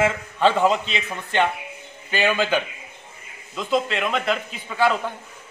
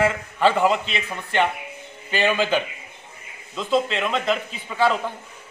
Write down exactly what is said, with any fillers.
हर धावक की एक समस्या पैरों में दर्द। दोस्तों पैरों में दर्द किस प्रकार होता है?